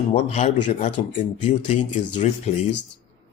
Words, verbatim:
one hydrogen atom in butane is replaced